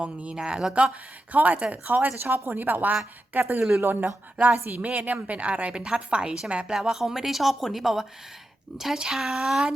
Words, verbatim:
ตรงนี้นะแล้วก็เขาอาจจะเขาอาจจะชอบคนที่แบบว่ากระตือรือร้นเนาะราศีเมษเนี่ยมันเป็นอะไรเป็นธาตุไฟใช่ไหมแปลว่าเขาไม่ได้ชอบคนที่แบบว่าช้าๆ